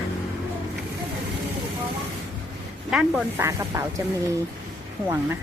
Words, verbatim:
ด้านบนฝากระเป๋าจะมีห่วงนะคะ